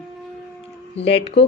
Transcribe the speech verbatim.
Let go